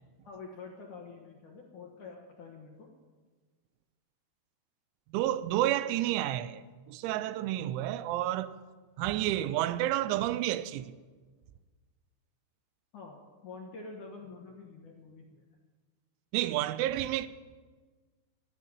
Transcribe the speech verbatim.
हाँ भाई थर्ड तक आ गई मेरे ख्याल से, फोर्थ का पता नहीं मेरे को। दो दो या तीन ही आए हैं, उससे ज्यादा तो नहीं हुआ है। और हाँ ये वांटेड और दबंग भी अच्छी थी। हाँ वांटेड और दबंग दोनों भी रीमेक मूवीज में है। नहीं वांटेड रीमेक